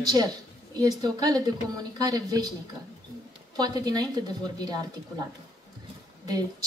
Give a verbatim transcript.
Cer este o cale de comunicare veșnică, poate dinainte de vorbirea articulată. De